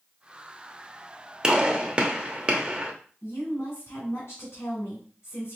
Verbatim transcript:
You must have much to tell me, since